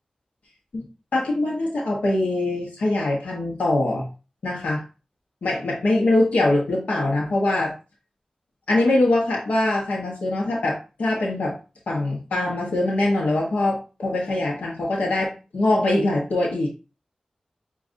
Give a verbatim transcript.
ปาคิดว่าน่าจะเอาไปขยายพันธุ์ต่อนะคะไม่ไม่ไม่ไม่รู้เกี่ยวหรือหรือเปล่านะเพราะว่าอันนี้ไม่รู้ว่าใครว่าใครมาซื้อเนาะถ้าแบบถ้าเป็นแบบฝั่งปาล์มมาซื้อมันแน่นอนเลยว่าพอพอไปขยายพันธุ์เขาก็จะได้งอกไปอีกหลายตัวอีก